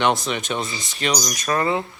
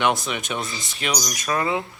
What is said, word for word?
Nelson are Tales and Skills in Toronto.